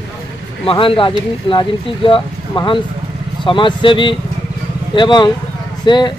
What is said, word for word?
महान राजनीतिज्ञ महान समाजसेवी एवं से